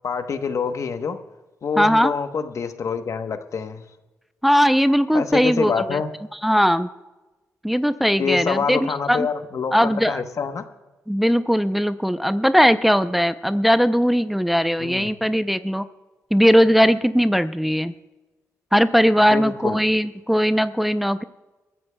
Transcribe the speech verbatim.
Party के लोग ही हैं जो वो हाँ उन हाँ लोगों को देशद्रोही कहने लगते हैं। हाँ, ये बिल्कुल ऐसे सही कैसी बोल बात रहे है थे। हाँ, ये तो सही ये कह रहे हो, सवाल देख लो उठाना तो अब। यार अब लोकतंत्र का ज- हिस्सा है ना। बिल्कुल बिल्कुल, अब पता है क्या होता है, अब ज्यादा दूर ही क्यों जा रहे हो, यहीं हम्म। पर ही देख लो कि बेरोजगारी कितनी बढ़ रही है। हर परिवार में बिल्कुल। कोई कोई ना कोई नौकरी